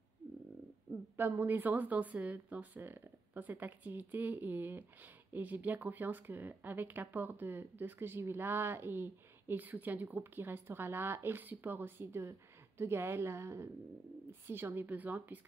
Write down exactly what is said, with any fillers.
bah, mon aisance dans, ce, dans, ce, dans cette activité et, et j'ai bien confiance qu'avec l'apport de, de ce que j'ai eu là et, et le soutien du groupe qui restera là et le support aussi de, de Gaëlle euh, si j'en ai besoin puisque